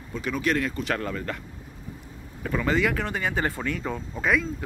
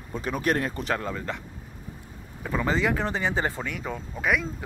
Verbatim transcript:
porque no quieren escuchar la verdad. Pero no me digan que no tenían telefonito, ¿ok?